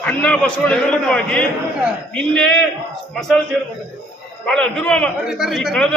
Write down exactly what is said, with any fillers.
ಅಣ್ಣ ಬಸವಣ್ಣ ನಿಮಿತ್ತವಾಗಿ ನಿನ್ನೆ ಮಸಾಲೆ ಸೇರ್ಕೊಂಡು ಬಹಳ ಅಗರ್ವ ಈ ಕಳೆದ